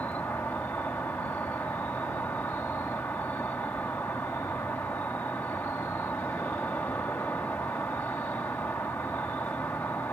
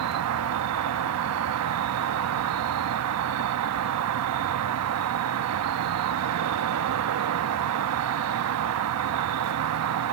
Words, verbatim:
(no speech)